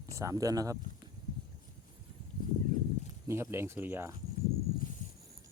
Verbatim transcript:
สามเดือนแล้วครับนี่ครับแดงสุริยา